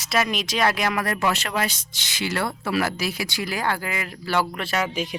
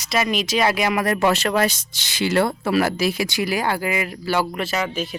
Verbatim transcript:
গাছটার নিচে আগে আমাদের বসবাস ছিল, তোমরা দেখেছিলে আগের ব্লগগুলো যারা দেখে